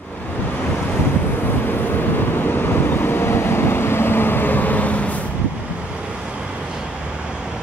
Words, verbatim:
(no speech)